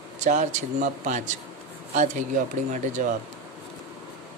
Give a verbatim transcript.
ચાર છેદમાં પાંચ. આ થઈ ગયો આપણી માટે જવાબ.